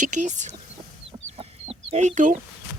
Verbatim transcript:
chickies. There you go.